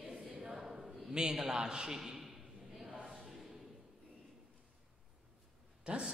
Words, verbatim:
မင်္ဂလာရှိဓာတ်